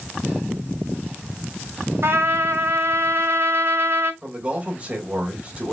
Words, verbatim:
From the Gulf of Saint Lawrence to